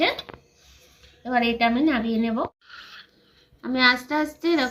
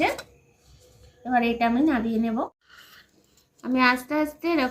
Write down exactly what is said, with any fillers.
এবার এটা আমি নামিয়ে নেব। আমি আস্তে আস্তে